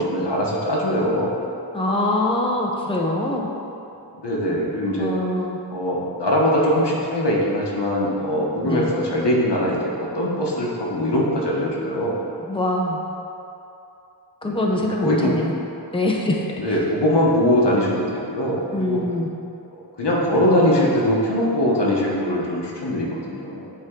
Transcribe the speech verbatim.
저는 알아서 짜 줘요. 아 그래요? 네네. 그리고 인제 어. 어 나라마다 쪼끔씩 차이가 있긴 하지만 어 구글 네. 맵스가 잘 돼 있는 나라일 때는 어떤 버스를 타고 뭐 이런 것까지 알려줘요. 와. 그거는 생각을 거의 못 좀 했네요. 네. 네 고거만 보고 다니셔도 되고요. 그리고 음. 어 그냥 걸어 다니실 때도 켜 놓고 다니실 거를 좀 추천드리거든요.